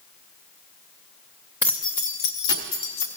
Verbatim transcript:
(no speech)